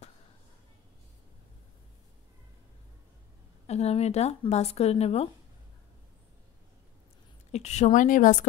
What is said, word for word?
এখন আমি এটা ভাজ করে নেব, একটু সময় নিয়ে ভাজ